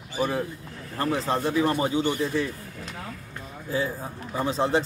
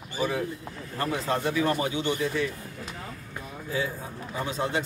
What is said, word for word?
और हम असातिज़ा भी वहाँ मौजूद होते थे। हम असातिज़ा